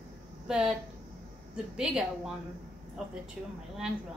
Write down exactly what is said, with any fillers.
But the bigger one of the two, Michelangelo,